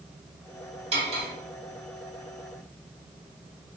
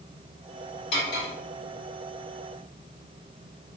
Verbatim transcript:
(no speech)